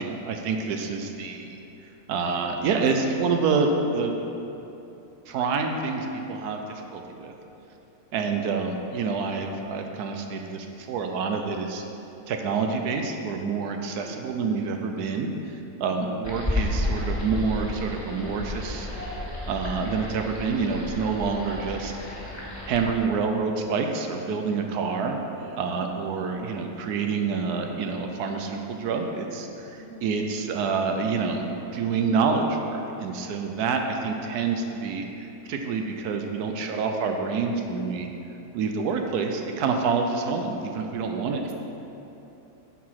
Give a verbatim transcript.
I think this is the, uh, yeah, it's one of the, the prime things people have difficulty with. And, um, you know, I've, I've kind of stated this before, a lot of it is technology-based. We're more accessible than we've ever been. Um, work is sort of more sort of amorphous uh, than it's ever been. You know, it's no longer just hammering railroad spikes or building a car uh, or, you know, creating a, you know, a pharmaceutical drug. It's, it's uh, you know, doing knowledge work. And so that, I think, tends to be, particularly because we don't shut off our brains when we leave the workplace, it kind of follows us home, even if we don't want it.